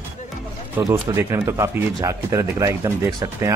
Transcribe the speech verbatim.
तो दोस्तों देखने में तो काफी ये झाग की तरह दिख रहा है, एकदम देख सकते हैं